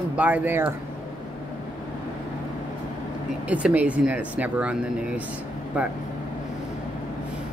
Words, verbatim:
by there. It's amazing that it's never on the news, but